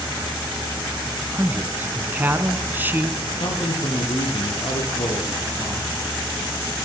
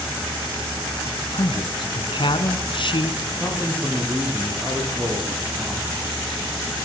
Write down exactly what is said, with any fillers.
Hundreds of cattle, sheep. Something from the region, I was told.